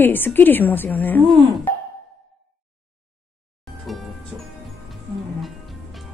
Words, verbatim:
すっきりしますよね。うん。